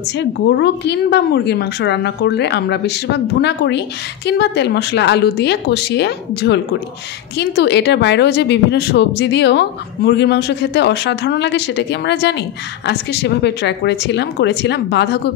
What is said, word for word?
হচ্ছে গরু কিংবা মুরগির মাংস রান্না করলে আমরা বেশিরভাগ ভুনা করি কিংবা তেল মশলা আলু দিয়ে কষিয়ে ঝোল করি, কিন্তু এটার বাইরেও যে বিভিন্ন সবজি দিয়েও মুরগির মাংস খেতে অসাধারণ লাগে সেটা কি আমরা জানি? আজকে সেভাবে ট্রাই করেছিলাম করেছিলাম বাঁধাকপি